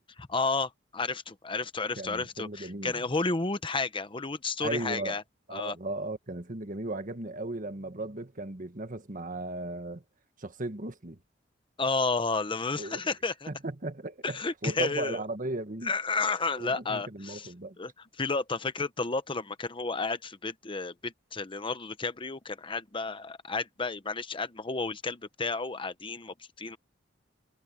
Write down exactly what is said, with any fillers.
اه عرفته عرفته عرفته كان عرفته. فيلم كان جميل. هوليوود حاجه، هوليوود ستوري ايوه. حاجه. اه اه. اه اه كان فيلم جميل وعجبني قوي لما براد بيت كان بيتنافس مع شخصية بروسلي اه لما وطبق كان- العربية بيه. كنت لا. فاكر الموقف ده. في لقطة، فاكر انت اللقطة لما كان هو قاعد في بيت بيت ليوناردو دي كابريو، كان قاعد بقى قاعد بقى معلش قاعد ما هو والكلب بتاعه قاعدين مبسوطين.